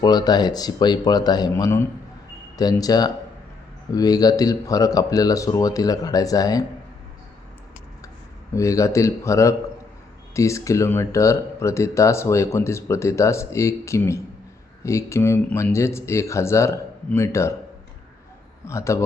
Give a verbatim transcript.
पळत आहेत, शिपाई पळत आहे, म्हणून त्यांच्या वेगातील फरक आपल्याला सुरुवातीला काढायचा आहे. वेगातील फरक तीस किलोमीटर प्रति तास व एकोणतीस प्रति तास एक किमी. एक किमी म्हणजेच एक हजार मीटर. आता